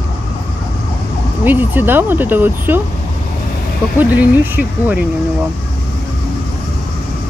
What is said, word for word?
Видите, да, вот это вот все? Какой длиннющий корень у него.